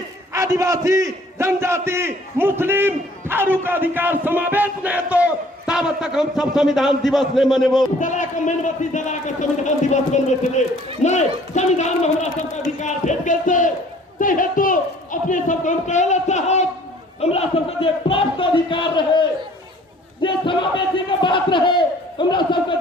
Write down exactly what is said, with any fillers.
आदिवासी, जनजाति, मुस्लिम का अधिकार समावेश नहीं तो तब तक हम सब संविधान दिवस नहीं मनेबो। जला के मेणबत्ती जला के संविधान दिवस मनबे छले नहीं। संविधान में हमरा सबके अधिकार भेट गेल छै, तै हेतु अपने सब हम कहले चाहब हमरा सबके जे प्राप्त अधिकार रहे, जे समावेशी के बात रहे, हमरा सबके